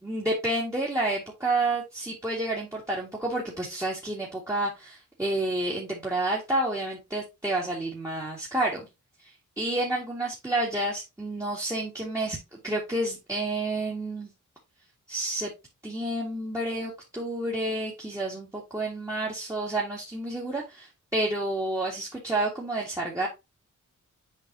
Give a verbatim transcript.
Mm, Depende, la época sí puede llegar a importar un poco porque pues tú sabes que en época, eh, en temporada alta obviamente te va a salir más caro. Y en algunas playas, no sé en qué mes, creo que es en septiembre, octubre, quizás un poco en marzo, o sea, no estoy muy segura, pero ¿has escuchado como del Sargazo?